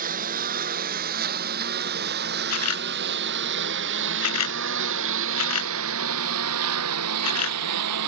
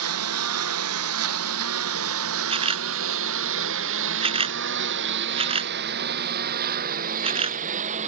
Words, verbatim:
(no speech)